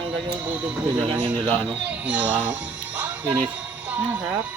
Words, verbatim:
Hanggang yung budog-budog lang. Pinahingin nila ano, nila inis. Hmm, sarap.